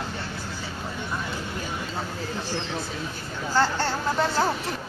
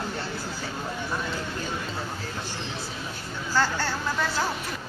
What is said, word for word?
Ma è una bella